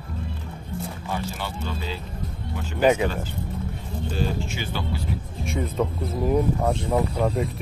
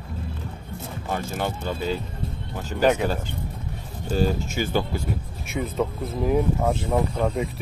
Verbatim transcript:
Orijinal probeyk. Maşın nə qədər? iki yüz doqquz min. iki yüz doqquz min orijinal probeyk.